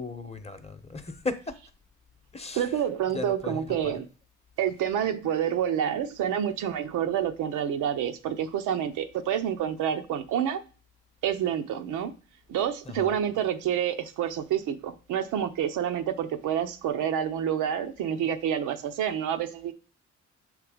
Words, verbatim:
Uy, no, no, no. Creo que de Ya no pronto puedes como escapar. que el tema de poder volar suena mucho mejor de lo que en realidad es, porque justamente te puedes encontrar con una, es lento, ¿no? Dos, Ajá. seguramente requiere esfuerzo físico. No es como que solamente porque puedas correr a algún lugar significa que ya lo vas a hacer, ¿no? A veces